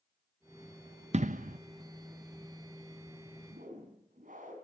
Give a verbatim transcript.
(no speech)